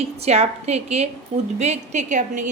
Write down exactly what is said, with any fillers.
চাপ থেকে উদ্বেগ থেকে আপনি